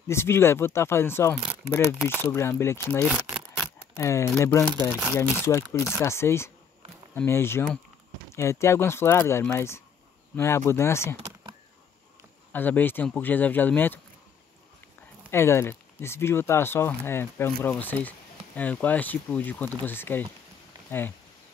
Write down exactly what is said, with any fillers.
Nesse vídeo, galera, vou estar fazendo só um breve vídeo sobre a abelha quitinaíra. É, lembrando, galera, que já iniciou aqui por escassez na minha região. É, tem algumas floradas, galera, mas não é abundância. As abelhas têm um pouco de reserva de alimento. É, galera, nesse vídeo eu vou estar só é, perguntando para vocês é, quais tipos de conteúdo vocês querem é,